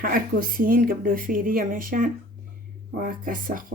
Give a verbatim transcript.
waxaan arkaysiin gabdho fiiriya meeshaan waa ka saqo